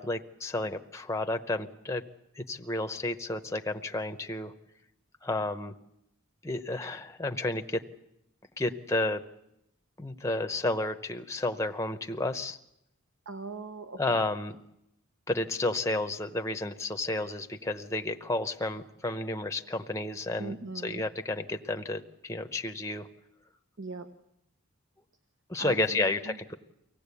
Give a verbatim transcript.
like selling a product. I'm I, it's real estate, so it's like I'm trying to um, it, uh, I'm trying to get get the the seller to sell their home to us. Oh, okay. Um, but it's still sales. The, the reason it's still sales is because they get calls from from numerous companies, and so you Mhm. have to kind of get them to you know choose you. Yep. So I guess yeah, you're Absolutely. technically